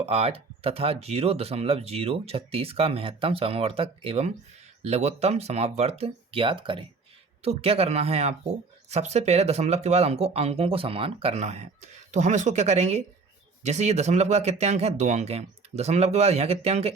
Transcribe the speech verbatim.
आठ तथा जीरो दशमलव जीरो छत्तीस का महत्तम समावर्तक एवं लघुत्तम समावर्त ज्ञात करें। तो क्या करना है आपको, सबसे पहले दशमलव के बाद हमको अंकों को समान करना है। तो हम इसको क्या करेंगे, जैसे ये दशमलव के बाद कितने अंक हैं, दो अंक हैं, दशमलव के बाद यहाँ कितने अंक हैं,